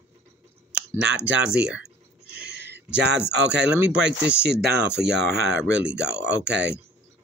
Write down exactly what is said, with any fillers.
Not Jazeer. Jaz okay, let me break this shit down for y'all how it really go. Okay.